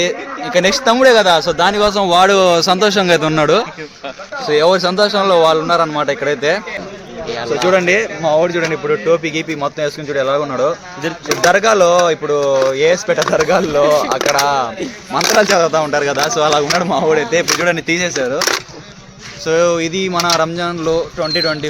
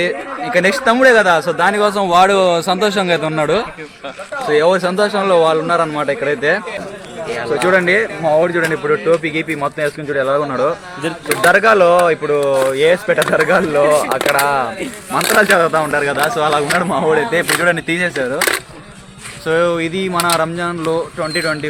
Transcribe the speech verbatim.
ఇక నెక్స్ట్ తమ్ముడే కదా, సో దానికోసం వాడు సంతోషంగా అయితే ఉన్నాడు. సో ఎవరి సంతోషంలో వాళ్ళు ఉన్నారనమాట ఇక్కడైతే. సో చూడండి మా వాడు చూడండి ఇప్పుడు టోపీ గీపీ మొత్తం వేసుకుని చూడు ఎలా ఉన్నాడు. సో దర్గాలో ఇప్పుడు ఏఎస్పేట దర్గాల్లో అక్కడ మంత్రాలు చదువుతూ ఉంటారు కదా, సో అలా ఉన్నాడు మా వాడైతే. ఇప్పుడు చూడండి తీసేశారు. సో ఇది మన రంజాన్లో ట్వంటీ ట్వంటీ